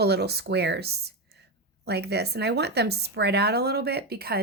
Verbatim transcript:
little squares like this. And I want them spread out a little bit because